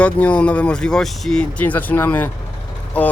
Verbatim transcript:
W tygodniu nowe możliwości. Dzień zaczynamy